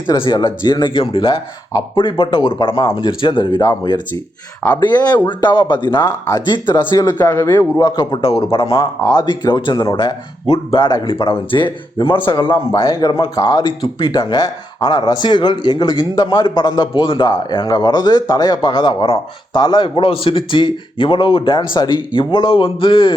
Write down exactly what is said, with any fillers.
ரசிகர்களால் ஜீரணிக்க முடியல. அப்படிப்பட்ட ஒரு படமாக அமைஞ்சிருச்சு அந்த விடாமுயற்சி. அப்படியே உல்டாவாக பார்த்தீங்கன்னா அஜித் ரசிகர்களுக்காகவே உருவாக்கப்பட்ட ஒரு படமாக ஆதிக் ரவிச்சந்திரனோட குட் பேட் அக்லி படம் வந்துச்சு. விமர்சகர்கள்லாம் பயங்கரமாக காரி துப்பிட்டாங்க. ஆனால் ரசிகர்கள் எங்களுக்கு இந்த மாதிரி படம் தான் போதுண்டா, எங்கள் வர்றது தலையை பார்க்க தான் வரோம், தலை இவ்வளோ சிரித்து இவ்வளவு டான்ஸ் ஆடி இவ்வளவு வந்து